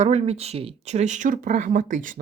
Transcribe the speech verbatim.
Король мечей. Чересчур прагматично.